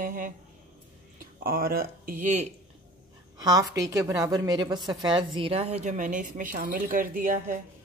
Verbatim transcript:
हैं। और ये हाफ टी के बराबर मेरे पास सफ़ेद ज़ीरा है जो मैंने इसमें शामिल कर दिया है।